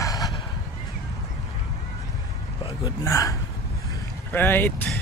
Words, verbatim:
Pagod na. Right.